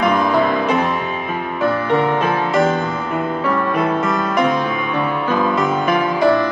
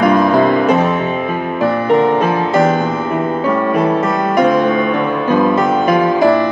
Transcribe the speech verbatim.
(no speech)